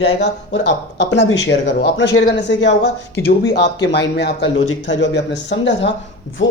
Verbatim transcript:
जाएगा और आप अपना भी शेयर करो। अपना शेयर करने से क्या होगा कि जो भी आपके माइंड में आपका लॉजिक था, जो अभी आपने समझा था, वो